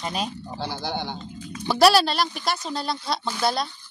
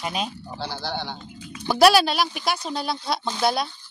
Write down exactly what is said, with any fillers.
Kani? O, kana, dala na. Magdala na lang, Picasso na lang ka, magdala.